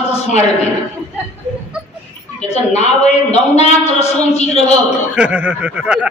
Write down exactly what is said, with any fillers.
स्मारक आहे त्याचं नाव आहे नवनाथ रसवंती ग्रह